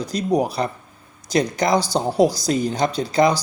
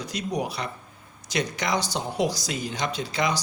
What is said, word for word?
ที่บวกครับเจ็ดเก้าสองหกสี่นะครับเจ็ดเก้า